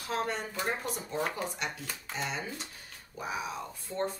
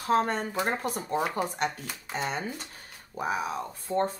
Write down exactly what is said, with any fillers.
common. We're going to pull some oracles at the end. Wow. Four,